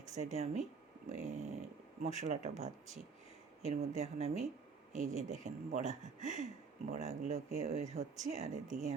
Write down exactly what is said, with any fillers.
এক সাইডে আমি মশলাটা ভাজছি। এর মধ্যে এখন আমি এই যে দেখেন বড়া বড়াগুলোকে ওই হচ্ছে, আর এদিকে